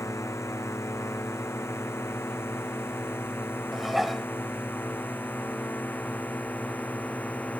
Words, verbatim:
(no speech)